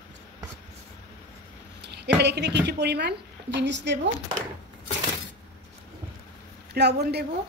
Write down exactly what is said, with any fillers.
এবার এখানে কিছু পরিমাণ জিনিস দেব, লবণ দেব,